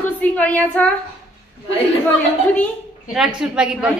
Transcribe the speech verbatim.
singer यहाँ छ पनि राख सुट बाकी